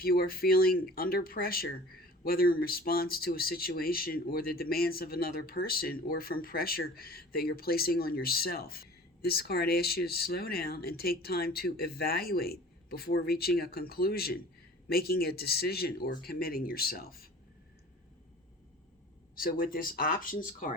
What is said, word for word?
If you are feeling under pressure, whether in response to a situation or the demands of another person or from pressure that you're placing on yourself, this card asks you to slow down and take time to evaluate before reaching a conclusion, making a decision, or committing yourself. So with this options card,